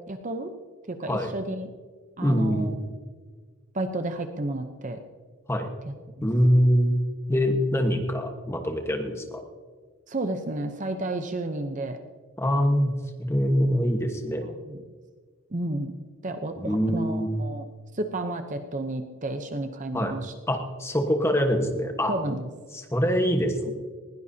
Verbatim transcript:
雇うっていうか、はい。一緒に、うあの、ん。バイトで入ってもらってはい。やってうます。ん。で、何人かまとめてやるんですか？そうですね。最大じゅうにんでああー、それはいいですね。やるんです。うん。で、お、うおあん。の、スーパーマーケットに行って一緒に買いはい。物して。あ、そこからやるんですね。そうあ、なんです。それいいですね。